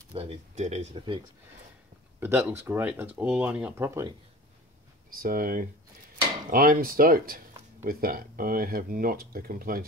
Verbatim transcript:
that is dead easy to fix. But that looks great. That's all lining up properly. So I'm stoked with that. I have not a complaint